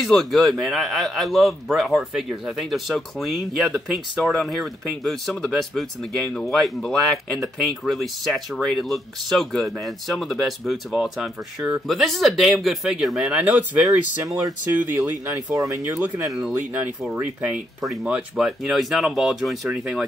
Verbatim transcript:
These look good, man. I, I, I love Bret Hart figures. I think they're so clean. You have the pink star down here with the pink boots. Some of the best boots in the game. The white and black and the pink really saturated. Look so good, man. Some of the best boots of all time for sure. But this is a damn good figure, man. I know it's very similar to the Elite ninety-four. I mean, you're looking at an Elite ninety-four repaint pretty much, but, you know, he's not on ball joints or anything like